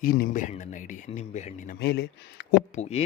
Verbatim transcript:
ಈ ನಿಂಬೆಹಣ್ಣನ್ನು ಇಡಿ. ನಿಂಬೆಹಣ್ಣಿನ ಮೇಲೆ ಉಪ್ಪು